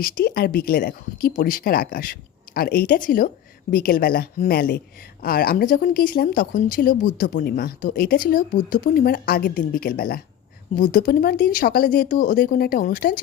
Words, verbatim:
বৃষ্টি আর বিকেলে দেখো কি পরিষ্কার আকাশ। আর এইটা ছিল বিকেলবেলা মেলে। আর আমরা যখন গিয়েছিলাম তখন ছিল বুদ্ধ পূর্ণিমা, তো এটা ছিল বুদ্ধ পূর্ণিমার আগের দিন বিকেলবেলা। বুদ্ধ পূর্ণিমার দিন সকালে যেহেতু ওদের কোনো একটা অনুষ্ঠান